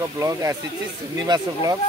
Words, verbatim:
blog आसी Srinivas blog